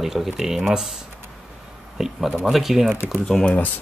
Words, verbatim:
かけています。はい、まだまだ綺麗になってくると思います。